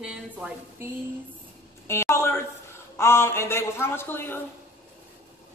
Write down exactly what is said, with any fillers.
pins like these and colors. Um, and they was how much, Kalia?